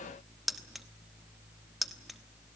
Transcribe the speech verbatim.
(no speech)